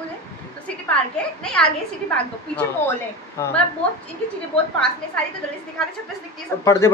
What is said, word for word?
तो city park है, नहीं आगे सिटी पार्क तो पीछे मॉल है, मतलब बहुत इनकी चीजें बहुत पास में सारी, तो जल्दी से दिखाते छत्तीस दिखती है सब।